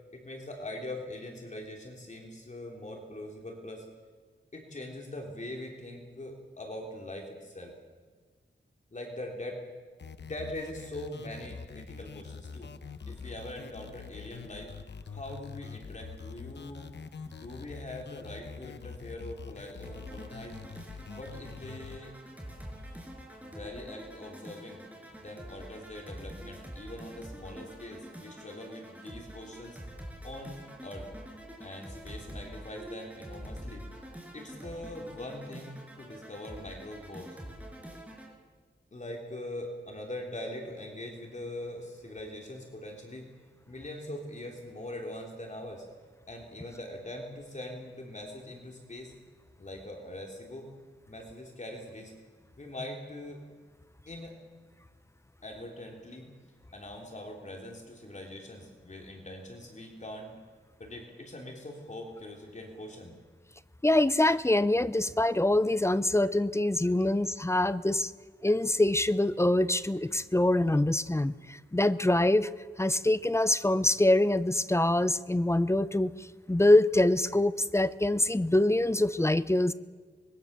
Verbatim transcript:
It makes the idea of alien civilization seems uh, more plausible. Plus, it changes the way we think uh, about life itself. Like the that that raises so many ethical questions too. If we ever encounter alien life, how do we interact? Do you do we have the right to interfere or colonize or colonize? What if they very act of observing them alters their development even on the smaller scales? We struggle with these questions on Earth, and space magnifies them enormously. It's the one thing to discover microbes, like uh, another entirely to engage with the civilizations potentially millions of years more advanced than ours. And even the attempt to send the message into space, like a Arecibo messages carries risk. We might uh, inadvertently announce our presence to civilizations with intentions we can't predict. It's a mix of hope, curiosity, and caution. Yeah, exactly. And yet, despite all these uncertainties, humans have this insatiable urge to explore and understand. That drive has taken us from staring at the stars in wonder to build telescopes that can see billions of light years